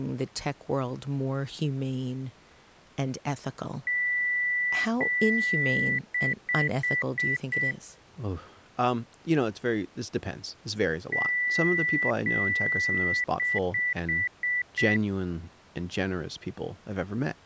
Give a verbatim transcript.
the tech world more humane and ethical. How inhumane and unethical do you think it is? Oh, um, you know, it's very, this depends. This varies a lot. Some of the people I know in tech are some of the most thoughtful and genuine and generous people I've ever met.